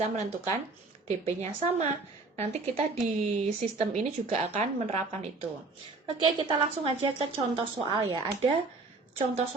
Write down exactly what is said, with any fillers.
menentukan D P-nya sama. Nanti kita di sistem ini juga akan menerapkan itu. Oke, kita langsung aja ke contoh soal ya. Ada contoh soal